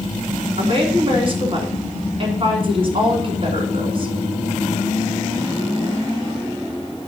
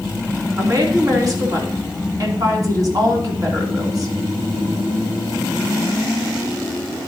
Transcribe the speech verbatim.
A man who marries for money and finds it is all get better of those.